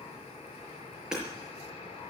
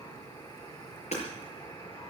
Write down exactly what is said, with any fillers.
(no speech)